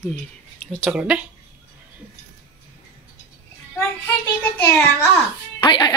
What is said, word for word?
음, 이쪽으로 네? 햇빛 그때라고. 아이 아이.